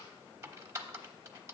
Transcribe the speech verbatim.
(no speech)